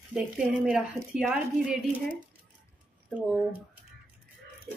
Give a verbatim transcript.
देखते हैं, मेरा हथियार भी रेडी है। तो